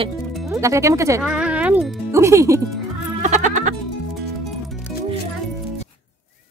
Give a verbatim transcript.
গাছে কে মুখেছে? আমি। তুমি?